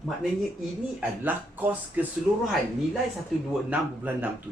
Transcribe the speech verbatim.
Maknanya ini adalah kos keseluruhan nilai seratus dua puluh enam perpuluhan enam tujuh.